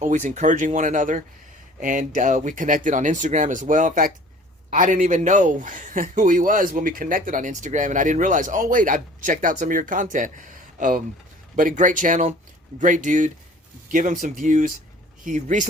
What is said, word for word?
always encouraging one another. And uh, we connected on Instagram as well. In fact, I didn't even know who he was when we connected on Instagram, and I didn't realize, oh, wait, I checked out some of your content. Um, but a great channel, great dude. Give him some views. He recently